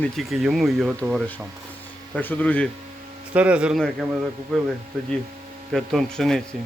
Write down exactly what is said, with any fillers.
Не тільки йому і його товаришам. Так що, друзі, старе зерно, яке ми закупили, тоді п'ять тонн пшениці,